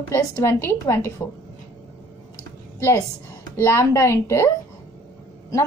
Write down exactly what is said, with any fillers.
plus twenty, twenty-four plus lambda into